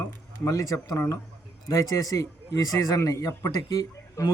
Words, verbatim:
మళ్ళీ చెప్తున్నాను, దయచేసి ఈ సీజన్ని ఎప్పటికీ